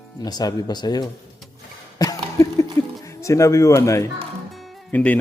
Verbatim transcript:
Nasabi ba sa'yo? Sinabi mo, Nay? Hindi na.